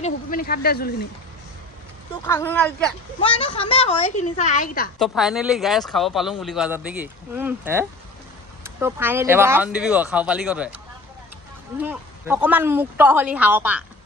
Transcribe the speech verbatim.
तो finally gas खाव पालो বুলি কোৱা যাত দেখি হে তো ফাইনালি এবাৰ খান দিবি খাও পালি কৰে অকমান মুক্ত হলি হাও পা